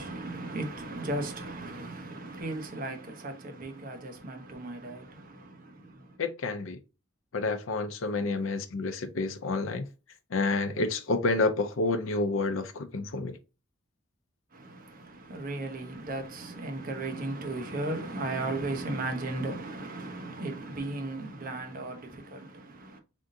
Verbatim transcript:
It just feels like such a big adjustment to my diet. It can be, but I found so many amazing recipes online, and it's opened up a whole new world of cooking for me. Really, that's encouraging to hear. I always imagined it being bland or difficult.